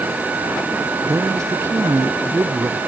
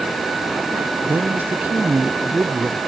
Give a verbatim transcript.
There was the king, Gudbrand,